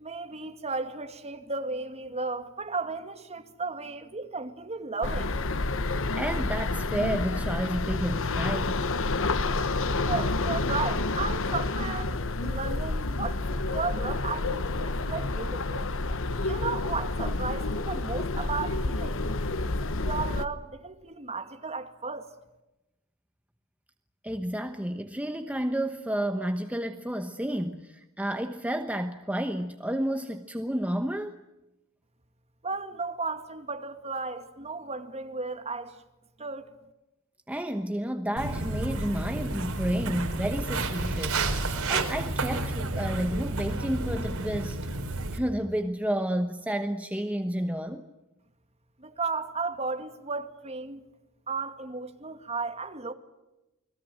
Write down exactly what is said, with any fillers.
Maybe childhood shaped the way we love, but awareness shapes the way we continue loving. And that's where the choice begins, right? Yes, you're right. And sometimes learning what secure love actually feels like beautiful. You know what surprised me the most about healing? Secure love didn't feel magical at first. Exactly. It really kind of uh, magical at first, same. Uh, it felt that quiet, almost like too normal. Well, no constant butterflies, no wondering where I sh- stood. And you know, that made my brain very suspicious. I kept uh, like, you know, waiting for the twist, you know, the withdrawal, the sudden change and all. Because our bodies were trained on emotional high and low.